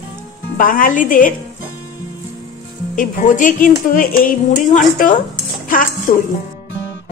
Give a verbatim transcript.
বাঙালিদের এই ভোজে কিন্তু এই মুড়ি ঘন্ট থাকতোই।